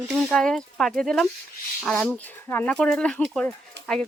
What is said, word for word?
তুমি গায়ে পাঠিয়ে দিলাম আর আমি রান্না করে করে আগে